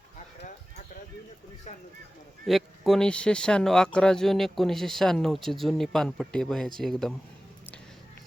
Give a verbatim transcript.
एकोणीसशे शहाण्णव अकरा जून एकोणीसशे शहाण्णवची जुनी पानपट्टी बघायची एकदम